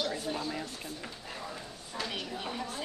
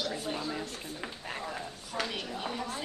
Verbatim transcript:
Or is Mom asking?